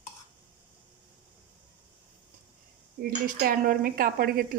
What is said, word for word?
इडली स्टँडवर मी कापड घेतलं